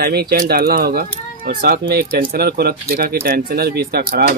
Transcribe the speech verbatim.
Timing chain डालना होगा और साथ में एक टेंशनर को रख देखा कि टेंशनर भी इसका खराब है।